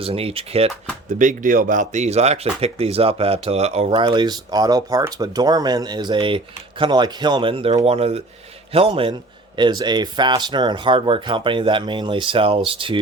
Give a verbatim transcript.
in each kit. The big deal about these, I actually picked these up at uh, O'Reilly's Auto Parts, but Dorman is a kind of like Hillman. They're one of the, Hillman is a fastener and hardware company that mainly sells to